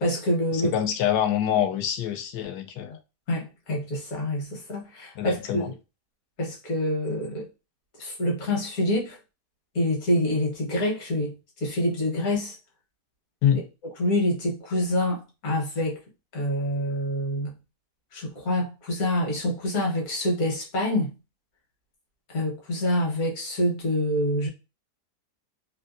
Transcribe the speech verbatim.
Parce que le C'est le comme ce qu'il y avait un moment en Russie aussi avec, heu ouais, avec le tsar et tout ça. Parce que exactement. parce que le prince Philippe, il était il était grec lui, c'était Philippe de Grèce Mmh. et donc lui, il était cousin avec, heu, je crois cousin ils sont cousins avec ceux d'Espagne, heu, cousins avec ceux de je